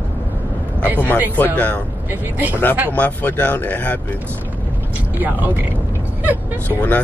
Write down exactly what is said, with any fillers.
I if put my foot so. down. If you think when so. I put my foot down, it happens. Yeah, okay. So when I